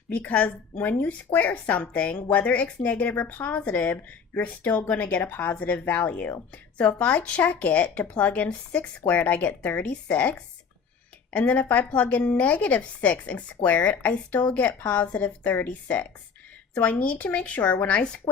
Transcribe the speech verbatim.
because when you square something, whether it's negative or positive, you're still going to get a positive value. So if I check it to plug in six squared, I get thirty-six. And then if I plug in negative six and square it, I still get positive thirty-six. So I need to make sure when I square